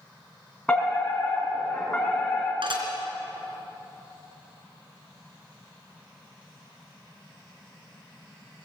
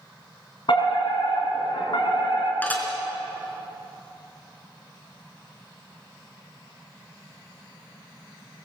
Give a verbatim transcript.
(no speech)